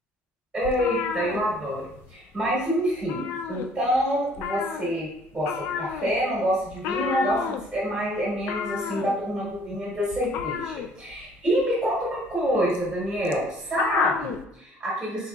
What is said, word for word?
Eita, eu adoro. Mas enfim, então você gosta do café, não gosta de vinho, não gosta de, é mais, é menos assim da turma do vinho e da cerveja. E me conta uma coisa, Daniel, sabe aqueles